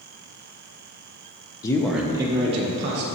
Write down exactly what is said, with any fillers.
You are an ignorant impostor.